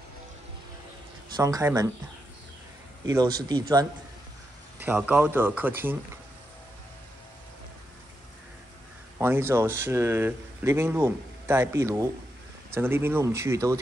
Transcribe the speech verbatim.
双开门，一楼是地砖，挑高的客厅。往里走是 living room 带壁炉，整个 living room 区域都